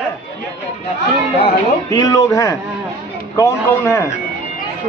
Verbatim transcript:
तीन लोग हैं। कौन कौन हैं?